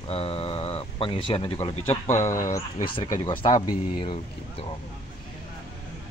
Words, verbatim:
eh, pengisiannya juga lebih cepat, listriknya juga stabil gitu.